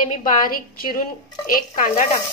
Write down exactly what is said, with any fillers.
मी बारीक चिरून एक कांदा टाकते.